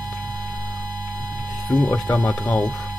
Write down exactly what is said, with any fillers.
Ich zoome euch da mal drauf.